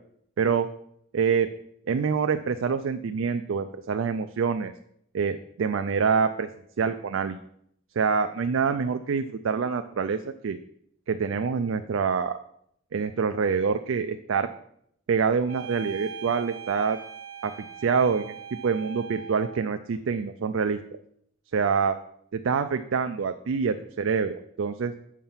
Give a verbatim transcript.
pero eh, es mejor expresar los sentimientos, expresar las emociones eh, de manera presencial con alguien. O sea, no hay nada mejor que disfrutar la naturaleza que, que tenemos en nuestra, en nuestro alrededor que estar pegado en una realidad virtual, estar asfixiado en ese tipo de mundos virtuales que no existen y no son realistas. O sea, te estás afectando a ti y a tu cerebro. Entonces,